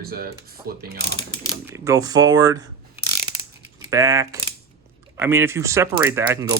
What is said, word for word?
There's a flipping off. Go forward, back. I mean, if you separate that, I can go